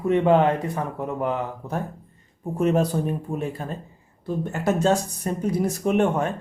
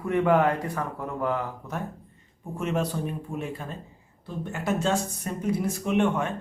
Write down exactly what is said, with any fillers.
পুকুরে বা এতে স্নান করো বা কোথায় পুকুরে বা সুইমিং পুল এখানে, তো একটা জাস্ট সিম্পল জিনিস করলেও হয়।